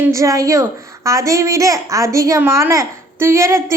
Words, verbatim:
என்றாயோ அதைவிட அதிகமான துயரத்தில்